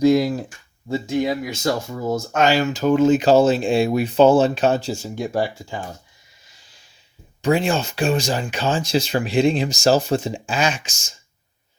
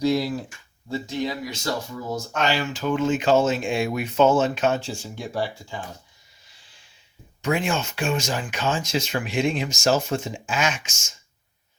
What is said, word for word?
being the D M yourself rules, I am totally calling a we fall unconscious and get back to town. Brynjolf goes unconscious from hitting himself with an axe.